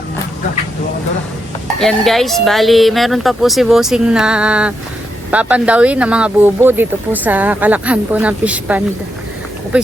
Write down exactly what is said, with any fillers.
Yan guys, bali meron pa po si bossing na papandawin ng mga bubo dito po sa kalakhan po ng fish pond.